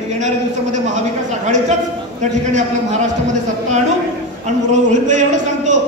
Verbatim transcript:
येणाऱ्या दिवसामध्ये महाविकास आघाडीचाच त्या ठिकाणी आपल्या महाराष्ट्रामध्ये सत्ता आणू आणि एवढं सांगतो